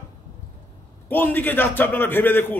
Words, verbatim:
কোন দিকে যাচ্ছে আপনারা ভেবে দেখুন।